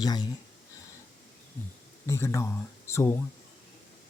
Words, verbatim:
ใหญ่นี่นี่ก็หน่อสูง